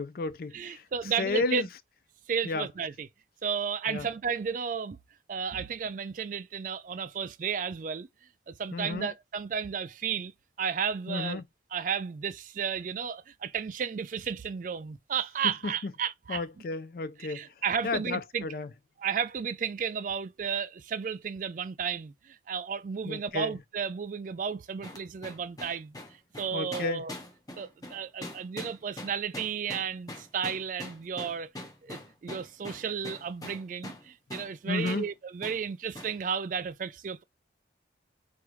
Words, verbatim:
totally. So that is a sales. sales sales Yeah. personality. So and Yeah. sometimes you know, uh, I think I mentioned it in a, on our first day as well. Uh, sometimes Mm-hmm. that sometimes I feel I have uh, Mm-hmm. I have this uh, you know attention deficit syndrome. Okay. Okay. I have to Yeah, be that's think. good. Uh, I have to be thinking about uh, several things at one time, uh, or moving about, okay. uh, moving about several places at one time. So, Okay. so uh, uh, uh, you know, personality and style and your uh, your social upbringing. You know, it's very Mm-hmm. very interesting how that affects your